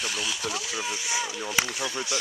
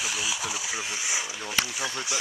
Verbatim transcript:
Blom ställer upp för Johan Thorsson skjuter.